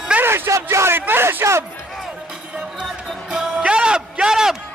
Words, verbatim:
Finish him, Johnny! Finish him!